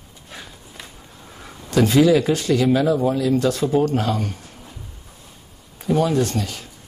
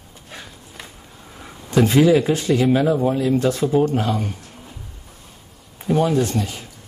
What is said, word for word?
Denn viele christliche Männer wollen eben das verboten haben. Die wollen das nicht.